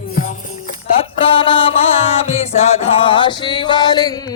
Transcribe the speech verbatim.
तत्र नमामि सदा शिवलिङ्गम्